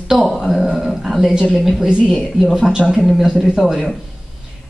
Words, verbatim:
sto uh, a leggere le mie poesie, io lo faccio anche nel mio territorio,